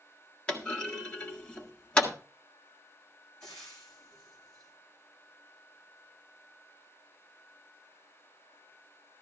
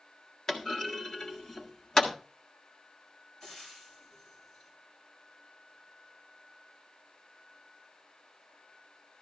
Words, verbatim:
(no speech)